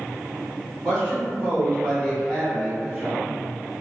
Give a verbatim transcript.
Question posed by the Academy to John.